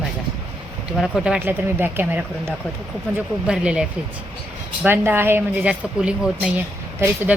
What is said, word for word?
माझा. तुम्हाला खोटं वाटलं तर मी बॅक कॅमेरा करून दाखवतो. खूप म्हणजे खूप भरलेलं आहे फ्रीज. बंद आहे म्हणजे जास्त कूलिंग होत नाही आहे तरीसुद्धा